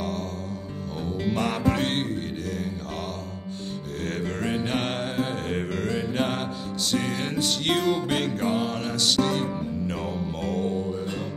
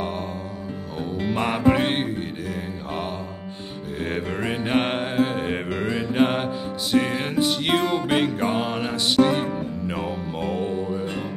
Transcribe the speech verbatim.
Oh, my bleeding heart, every night, every night, since you've been gone, I sleep